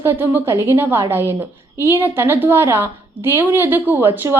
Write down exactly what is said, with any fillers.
కత్వము కలిగిన వాడాయను. ఈయన తన ద్వారా దేవుని యొద్దకు వచ్చువాడు